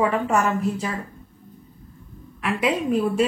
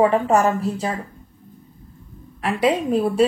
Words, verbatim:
ప్రారంభించాడు. అంటే మీ ఉద్దేశం